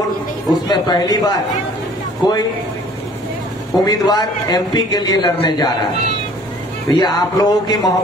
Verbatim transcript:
उसमें पहली बार कोई उम्मीदवार एमपी के लिए लड़ने जा रहा है। तो ये आप लोगों की मोहब्बत